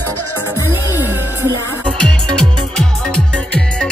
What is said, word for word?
(no speech)